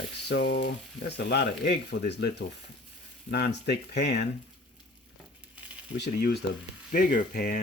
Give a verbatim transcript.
So that's a lot of egg for this little non-stick pan. We should have used a bigger pan.